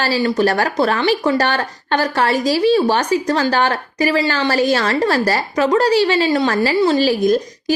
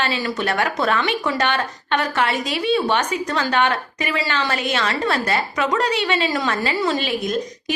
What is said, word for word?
என்னும் புலவர் பொறாமை கொண்டார். அவர் காளிதேவியை உபாசித்து வந்தார். திருவண்ணாமலையை ஆண்டு வந்த பிரபுடதேவன் என்னும் மன்னன் முன்னிலையில்